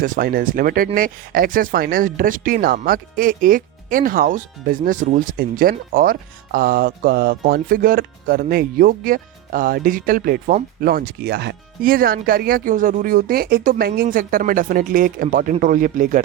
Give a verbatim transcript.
Axis finance limited ने axis finance दृष्टि नामक एक in house business rules engine और कॉन्फ़िगर करने योग्य डिजिटल प्लेटफॉर्म लॉन्च किया है। ये जानकारियाँ क्यों ज़रूरी होती हैं? एक तो बैंकिंग सेक्टर में डेफिनेटली एक इंपॉर्टेंट रोल ये प्ले करती